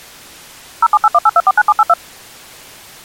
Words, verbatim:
(no speech)